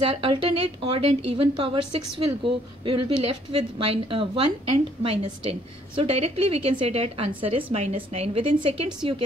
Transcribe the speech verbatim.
Our alternate odd and even power six will go, we will be left with min, uh, one and minus ten. So directly we can say that answer is minus nine. Within seconds you can